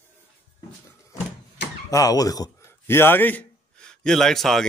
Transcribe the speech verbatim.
हाँ वो देखो ये आ गई, ये लाइट्स आ गई।